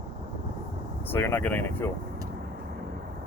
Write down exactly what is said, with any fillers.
So you're not getting any fuel.